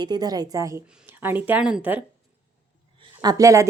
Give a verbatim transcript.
ते धरायचं आहे. आणि त्यानंतर आपल्याला